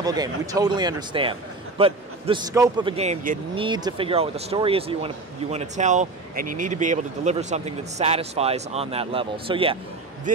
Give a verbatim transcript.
game. We totally understand. But the scope of a game, you need to figure out what the story is that you want to you want to tell, and you need to be able to deliver something that satisfies on that level. So yeah,